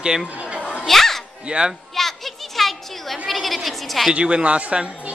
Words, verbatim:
Game? Yeah. Yeah? Yeah, Pixie Tag too. I'm pretty good at Pixie Tag. Did you win last time?